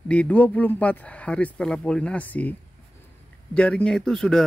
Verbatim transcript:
di dua puluh empat hari setelah polinasi, jaringnya itu sudah